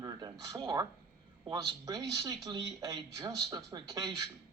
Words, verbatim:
hundred four was basically a justification